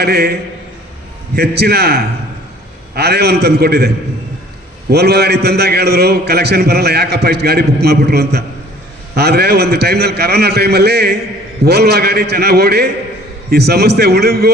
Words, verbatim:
ಹೆಚ್ಚಿನ ಆದಾಯವನ್ನು ತಂದು ಕೊಟ್ಟಿದೆ. ವೋಲ್ವೋ ಗಾಡಿ ತಂದಾಗ ಹೇಳಿದ್ರು ಕಲೆಕ್ಷನ್ ಬರಲ್ಲ, ಯಾಕಪ್ಪ ಇಷ್ಟು ಗಾಡಿ ಬುಕ್ ಮಾಡಿಬಿಟ್ರು ಅಂತ. ಆದರೆ ಒಂದು ಟೈಮ್ನಲ್ಲಿ ಕರೋನಾ ಟೈಮಲ್ಲಿ ವೋಲ್ವೋ ಗಾಡಿ ಚೆನ್ನಾಗಿ ಓಡಿ ಈ ಸಂಸ್ಥೆ ಹುಡುಗು